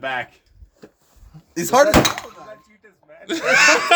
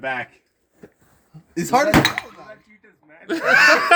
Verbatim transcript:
Back. It's hard to